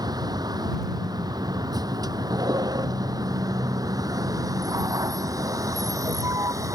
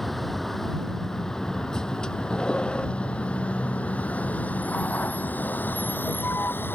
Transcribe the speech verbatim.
(no speech)